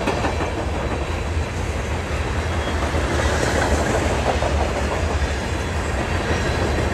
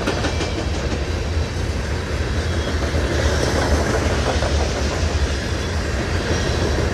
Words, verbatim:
(no speech)